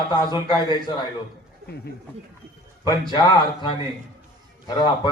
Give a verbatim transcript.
आता अजून काय द्यायचं राहिलं होतं, पण ज्या अर्थाने खरं आपण